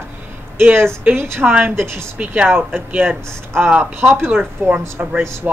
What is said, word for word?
is anytime that you speak out against uh, popular forms of race